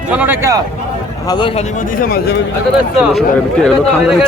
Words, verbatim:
ষোলো টাকা হাজার খালি মধ্যে মাঝে বিক্রি হলো খানদানি